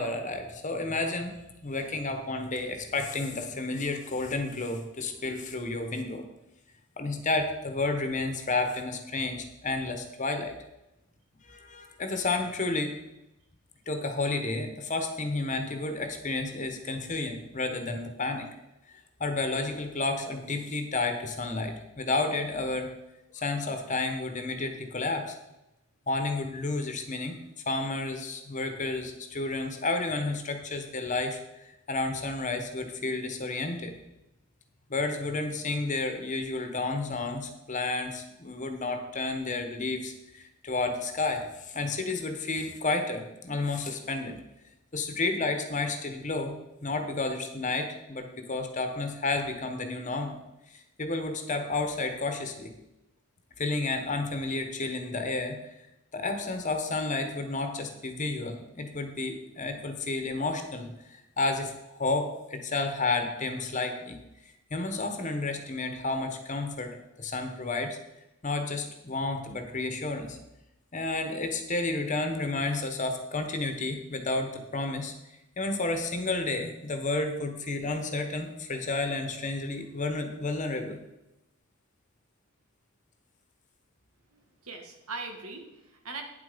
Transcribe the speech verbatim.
Arrived. So imagine waking up one day expecting the familiar golden glow to spill through your window, but instead the world remains wrapped in a strange, endless twilight. If the sun truly took a holiday, the first thing humanity would experience is confusion rather than the panic. Our biological clocks are deeply tied to sunlight. Without it, our sense of time would immediately collapse. Morning would lose its meaning. Farmers, workers, students, everyone who structures their life around sunrise would feel disoriented. Birds wouldn't sing their usual dawn songs, plants would not turn their leaves toward the sky, and cities would feel quieter, almost suspended. The street lights might still glow, not because it's night, but because darkness has become the new normal. People would step outside cautiously, feeling an unfamiliar chill in the air. The absence of sunlight would not just be visual, it would be it would feel emotional, as if hope itself had dimmed slightly. Humans often underestimate how much comfort the sun provides, not just warmth but reassurance. And its daily return reminds us of continuity without the promise. Even for a single day, the world would feel uncertain, fragile, and strangely vulner- vulnerable. Yes, I agree. And I